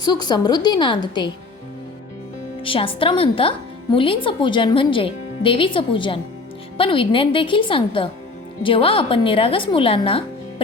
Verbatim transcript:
सुख समृद्धी नांदते. शास्त्र म्हणतं मुलींचं पूजन म्हणजे देवीचं पूजन, पण विज्ञान देखील सांगतं जेव्हा आपण निरागस मुलांना